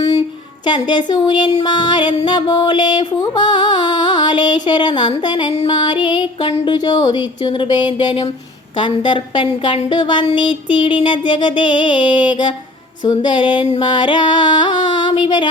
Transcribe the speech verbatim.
ചന്ദ്രസൂര്യന്മാരെന്ന പോലെ ഭൂപാലേശ്വര നന്ദനന്മാരെ കണ്ടു ചോദിച്ചു നൃപേന്ദ്രനും. കന്ദർപ്പൻ കണ്ടു വന്നിച്ചിടിന ജഗദേക സുന്ദരന്മാരാമിവരാ